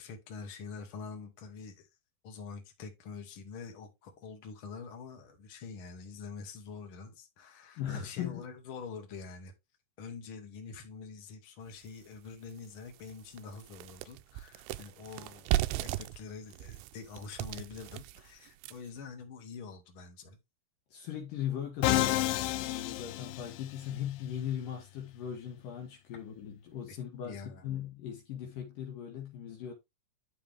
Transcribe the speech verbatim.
efektler şeyler falan tabii o zamanki teknolojiyle o, olduğu kadar ama bir şey yani izlemesi zor biraz. Yani şey olarak zor olurdu yani. Önce yeni filmleri izleyip sonra şeyi öbürlerini izlemek benim için daha zor olurdu. Hani o efektlere de alışamayabilirdim. O yüzden hani bu iyi oldu bence. Sürekli rework atıyorlar. Zaten fark ettiysen hep yeni remastered version falan çıkıyor böyle. O senin bahsettiğin eski defektleri böyle temizliyor.